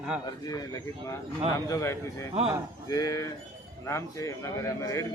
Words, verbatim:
અરજી લખિતમાં નામ જોગ આપ્યું છે જે નામ છે એમના ઘરે અમે રેડ